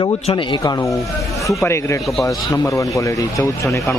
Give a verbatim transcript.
ચૌદસો ને એકાણું સુપર એ ગ્રેડ કપાસ નંબર વન ક્વોલિટી ચૌદસો ને એકાણું